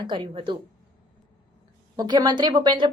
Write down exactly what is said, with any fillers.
કર્યું હતું. મુખ્યમંત્રી ભૂપેન્દ્ર